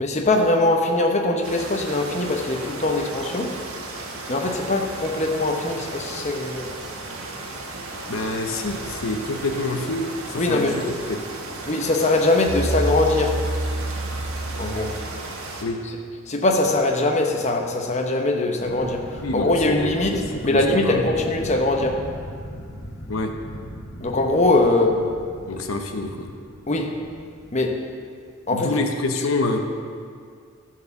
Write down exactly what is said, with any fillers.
Mais c'est pas vraiment infini. En fait, on dit que l'espace il est infini parce qu'il est tout le temps en expansion. Mais en fait, c'est pas complètement infini, c'est pas ça que je veux dire. Ben si, c'est complètement infini. Oui, non mais... Oui, ça s'arrête jamais de s'agrandir. En gros. Oui. C'est pas ça s'arrête jamais, ça s'arrête jamais de s'agrandir. Oui, en gros, il y a une limite, mais la limite, elle continue de s'agrandir. Ouais. Donc en gros... Euh... Donc c'est infini. Oui, mais... En fait, d'où l'expression... Euh...